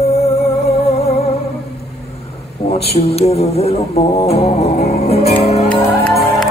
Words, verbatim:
Won't you live a little more?